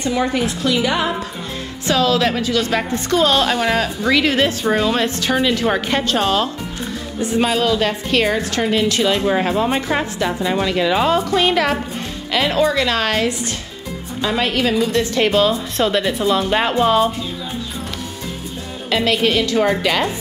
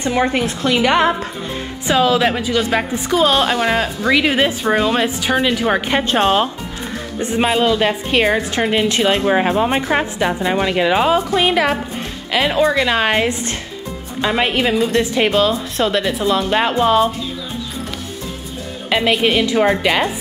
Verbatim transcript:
some more things cleaned up so that when she goes back to school, I want to redo this room. It's turned into our catch-all. This is my little desk here. It's turned into like where I have all my craft stuff, and I want to get it all cleaned up and organized. I might even move this table so that it's along that wall and make it into our desk.